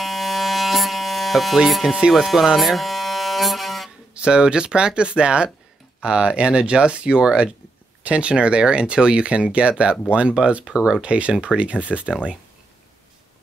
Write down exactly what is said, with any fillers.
Hopefully you can see what's going on there. So just practice that uh, and adjust your uh, tensioner there until you can get that one buzz per rotation pretty consistently.